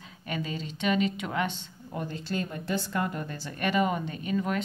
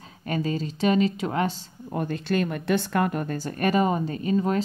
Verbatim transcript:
and they return it to us, or they claim a discount, or there's an error on the invoice,